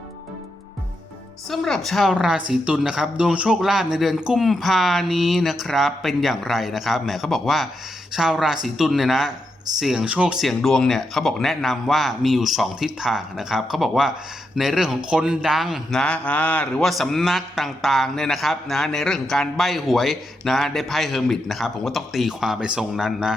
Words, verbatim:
สำหรับชาวราศีตุลนะครับดวงโชคลาภในเดือนกุมภานี้นะครับเป็นอย่างไรนะครับแหมเขาบอกว่าชาวราศีตุลเนี่ยนะเสี่ยงโชคเสี่ยงดวงเนี่ยเขาบอกแนะนำว่ามีอยู่สองทิศทางนะครับเขาบอกว่าในเรื่องของคนดังนะอ่าหรือว่าสำนักต่างๆเนี่ยนะครับนะในเรื่องของการใบ้หวยนะได้ไพ่เฮอร์มิตนะครับผมก็ต้องตีความไปทรงนั้นนะ